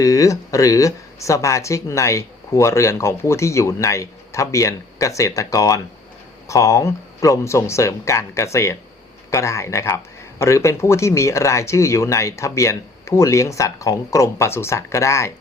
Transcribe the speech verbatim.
หรือหรือสมาชิกในครัวเรือนของผู้ที่อยู่ในทะเบียนเกษตรกรของกรมส่งเสริมการเกษตรก็ได้นะครับหรือเป็นผู้ที่มีรายชื่ออยู่ในทะเบียนผู้เลี้ยงสัตว์ของกรมปศุสัตว์ก็ได้